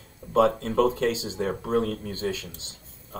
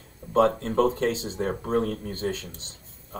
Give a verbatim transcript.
but in both cases they're brilliant musicians.